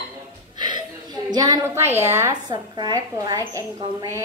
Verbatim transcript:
Jangan lupa ya, subscribe, like, and comment.